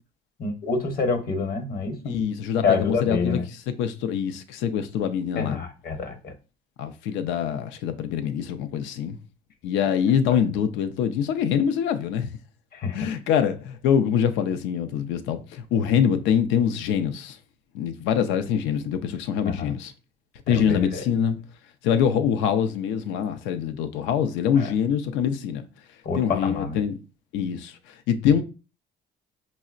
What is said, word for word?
Um outro serial killer, né? Não é isso? E isso, Judas É a Becker, o ajuda serial dele, killer que né? sequestrou, isso, que sequestrou a menina lá, Verdade, verdade, verdade. a filha da, acho que da primeira-ministra, alguma coisa assim. E aí dá um induto ele todinho, só que Hannibal você já viu, né? Cara, eu, como já falei assim outras vezes e tal, o Hannibal tem, tem uns gênios. Em várias áreas tem gênios, entendeu? Pessoas que são realmente Aham. gênios. Tem É o gênio da dele. É, medicina. Você vai ver o, o House mesmo, lá na série do doutor House, ele é um é gênio, só que na medicina. Tem outro um Hannibal, patamar, né? tem isso. E tem um